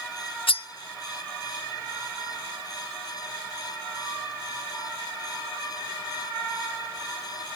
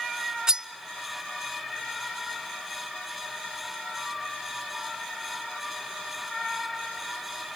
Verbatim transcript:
(no speech)